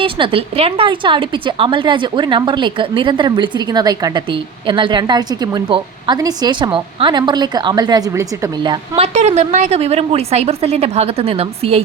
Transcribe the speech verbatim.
അന്വേഷണത്തിൽ രണ്ടാഴ്ച അടുപ്പിച്ച് അമൽരാജ് ഒരു നമ്പറിലേക്ക് നിരന്തരം വിളിച്ചിരിക്കുന്നതായി കണ്ടെത്തി. എന്നാൽ രണ്ടാഴ്ചയ്ക്ക് മുൻപോ അതിനുശേഷമോ ആ നമ്പറിലേക്ക് അമൽരാജ് വിളിച്ചിട്ടുമില്ല. മറ്റൊരു നിർണായക വിവരം കൂടി സൈബർ സെല്ലിന്റെ ഭാഗത്തു നിന്നും സി ഐ